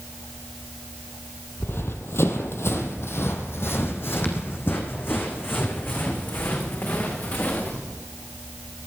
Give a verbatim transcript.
(no speech)